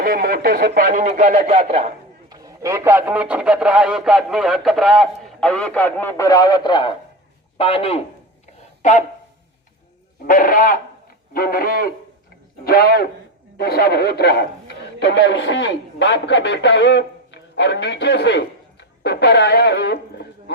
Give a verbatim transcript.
Motor से पानी निकाला जात रहा, एक आदमी छिटत रहा, एक आदमी हकत रहा और एक आदमी बिरावत रहा पानी। तब बर्रा जुंदरी जाओ तो सब होत रहा। तो मैं उसी बाप का बेटा हूँ और नीचे से ऊपर आया हूँ।